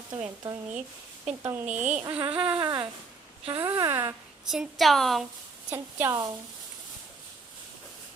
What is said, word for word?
จะเปลี่ยนตรงนี้เป็นตรงนี้ฮ่าฮ่าฮ่าฮ่าฉันจองฉันจอง